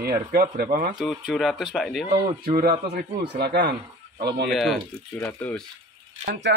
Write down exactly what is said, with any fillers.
Ini harga berapa Mas? tujuh ratus Pak ini. tujuh ratus ribu silakan. Kalau mau nego. tujuh ratus.